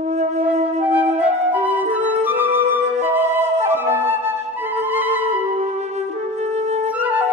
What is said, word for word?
(no speech)